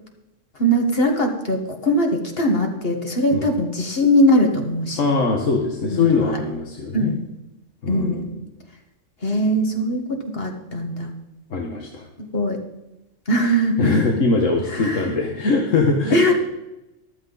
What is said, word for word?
こんな辛かったここまで来たなって言って、それ多分自信になると思うし。ああ、そうですね。そういうのはありますよね。うん。うん。うん。へえ、そういうことがあったんだ。ありました。すごい。今じゃ落ち着いたんで